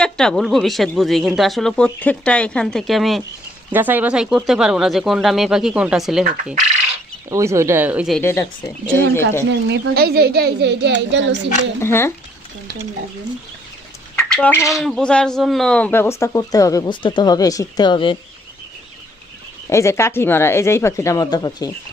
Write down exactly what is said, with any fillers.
একটা ভুল ভবিষ্যৎ বুঝি, কিন্তু আসলে প্রত্যেকটা এখান থেকে আমি যাচাই বাছাই করতে পারবো না যে কোনটা মেয়ে পাখি কোনটা ছেলে পাখি। ওই যে ওইটা ওই যে এটা ডাকছে, হ্যাঁ তখন বোঝার জন্য ব্যবস্থা করতে হবে, বুঝতে তো হবে, শিখতে হবে। এই যে কাঠি মারা, এই যে এই পাখিটা মদ্দা পাখি।